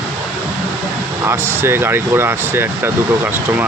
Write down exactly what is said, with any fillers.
আসছে, গাড়ি করে আসছে একটা দুটো কাস্টমার।